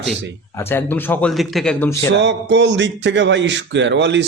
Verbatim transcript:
আচ্ছা একদম সকল দিক থেকে একদম সকল দিক থেকে ভাই স্কোয়ার ওয়াল